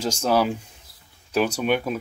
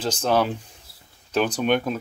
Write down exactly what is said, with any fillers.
Just um, doing some work on the